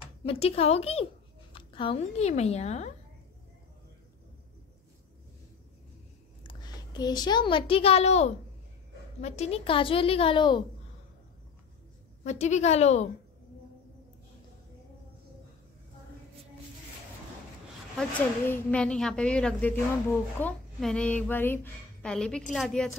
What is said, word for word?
मट्टी खाओगी? खाऊंगी मैया। केशव मट्टी खा लो, मट्टी नहीं काजू खा लो, मट्टी भी खा लो। और चलिए मैंने यहाँ पे भी रख देती हूँ भोग को। मैंने एक बार ही पहले भी खिला दिया था।